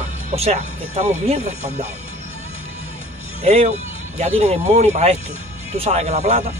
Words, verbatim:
O sea, estamos bien respaldados. Ellos ya tienen el money para esto. Tú sabes que la plata